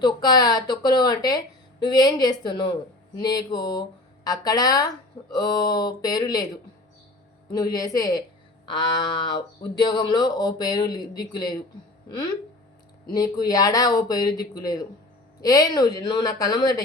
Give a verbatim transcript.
తొక్క తొక్కలో అంటే నువ్వేం చేస్తున్నావు, నీకు అక్కడ ఓ పేరు లేదు, నువ్వు చేసే ఆ ఉద్యోగంలో ఓ పేరు దిక్కు లేదు, నీకు ఏడా ఓ పేరు దిక్కు లేదు. ఏ నువ్వు నువ్వు నా కళ్ళ ముందట